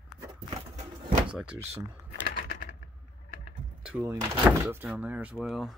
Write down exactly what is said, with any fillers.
Looks like there's some tooling type stuff down there as well.